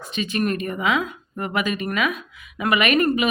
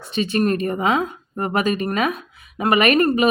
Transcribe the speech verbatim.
Stitching video தான். இப்போ பார்த்துக்கிட்டிங்கன்னா நம்ம லைனிங் ப்ளவுஸ்